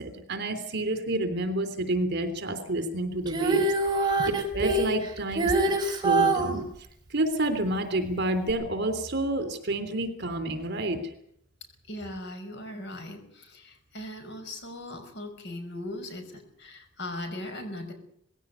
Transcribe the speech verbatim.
it, and I seriously remember sitting there just listening to the Do waves. you wanna It felt be like time slowed beautiful? down. Cliffs are dramatic, but they're also strangely calming, right? Yeah, you are right. And also volcanoes, it's uh, they are another.